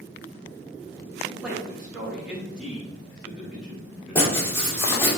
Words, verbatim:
Pleasant story indeed, said the pigeon.